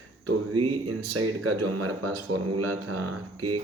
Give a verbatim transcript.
तो we inside का जो हमारे पास फॉर्मूला था के